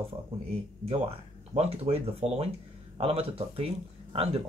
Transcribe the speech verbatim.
سوف اكون ايه جوعان. بانكتويت ذا فولوينج، علامات الترقيم عندي